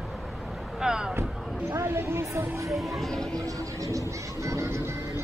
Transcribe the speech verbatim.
Oh, look at me so pretty.